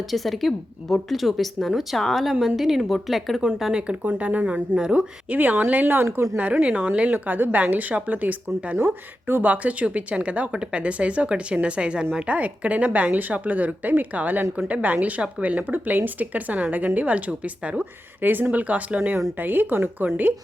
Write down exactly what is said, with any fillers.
వచ్చేసరికి బొట్లు చూపిస్తున్నాను. చాలా మంది నేను బొట్లు ఎక్కడ కొంటాను ఎక్కడ కొంటాను అని అంటున్నారు. ఇవి ఆన్లైన్లో అనుకుంటున్నారు, నేను ఆన్లైన్లో కాదు బ్యాంగిల్ షాప్లో తీసుకుంటాను. టూ బాక్సెస్ చూపించాను కదా, ఒకటి పెద్ద సైజు ఒకటి చిన్న సైజు అనమాట. ఎక్కడైనా బ్యాంగిల్ షాప్లో దొరుకుతాయి. మీకు కావాలనుకుంటే బ్యాంగిల్ షాప్కి వెళ్ళినప్పుడు ప్లెయిన్ స్టిక్కర్స్ అని అడగండి, వాళ్ళు చూపిస్తారు. రీజనబుల్ కాస్ట్లోనే ఉంటాయి, కొనుక్కోండి.